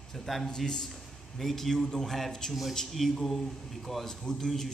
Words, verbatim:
Sometimes this make you don't have too much ego, because who doing you